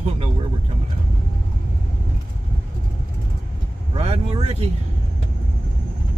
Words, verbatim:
I don't know where we're coming out. Riding with Ricky.